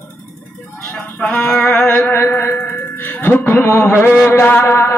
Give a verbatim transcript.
हुक्म होगा